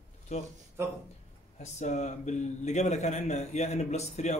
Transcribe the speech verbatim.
دكتور تفضل. هسه باللي قبلها كان عندنا يا ان بلس ثلاثة